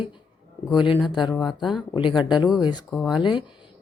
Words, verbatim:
గోలిన తర్వాత ఉల్లిగడ్డలు వేసుకోవాలి.